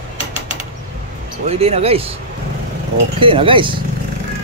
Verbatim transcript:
Pwede na guys. Okay na guys.